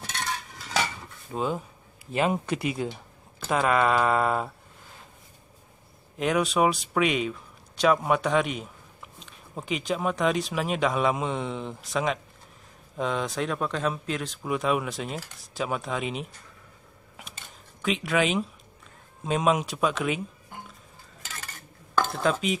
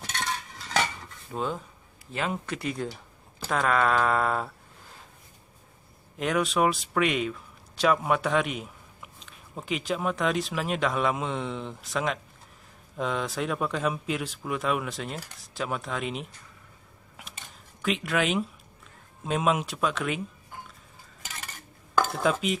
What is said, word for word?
Dua. Yang ketiga, tara, aerosol spray cap matahari. Okey, cap matahari sebenarnya dah lama sangat. Uh, saya dah pakai hampir sepuluh tahun rasanya cap matahari ni. Quick drying, memang cepat kering. Tetapi